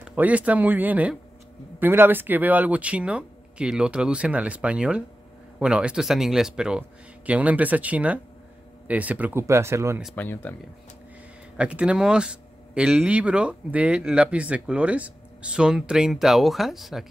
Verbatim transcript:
Oye, está muy bien, ¿eh? Primera vez que veo algo chino que lo traducen al español. Bueno, esto está en inglés, pero que una empresa china eh, se preocupe de hacerlo en español también. Aquí tenemos el libro de lápiz de colores. Son treinta hojas. Aquí